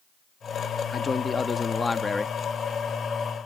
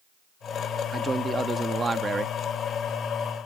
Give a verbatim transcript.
I joined the others in the library.